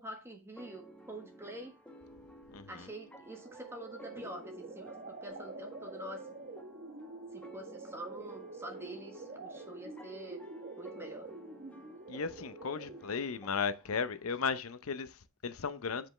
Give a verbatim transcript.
Rock in Rio, Coldplay. Uhum. Achei isso que você falou do da Bjork, assim, eu fico pensando o tempo todo, nossa, se fosse só, num, só deles, o show ia ser muito melhor. E assim, Coldplay, Mariah Carey, eu imagino que eles, eles são grandes,